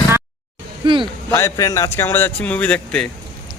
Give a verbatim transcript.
হুম hi friend, আজকে আমরা যাচ্ছি মুভি দেখতে।